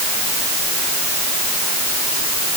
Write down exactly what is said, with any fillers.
(no speech)